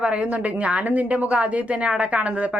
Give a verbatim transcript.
പറയുന്നുണ്ട്, ഞാനും നിന്റെ മുഖം ആദ്യം തന്നെ അവിടെ കാണുന്നത്,